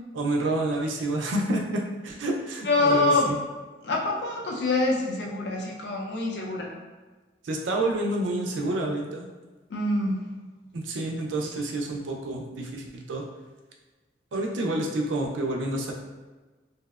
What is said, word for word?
O me roban la bici, igual. Pero sí. Pero, ¿a poco tu ciudad es insegura, así como muy insegura? Se está volviendo muy insegura ahorita. Mm, Sí, entonces sí es un poco difícil todo. Ahorita igual estoy como que volviendo a salir